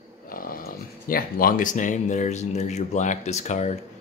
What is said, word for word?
Um, yeah, longest name, there's, and there's your black discard.